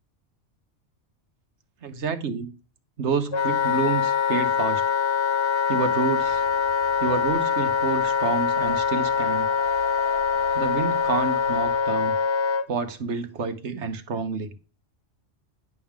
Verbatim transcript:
Exactly. Those quick blooms fade fast. Your roots, your roots will hold storms and still stand. The wind can't knock down what's built quietly and strongly.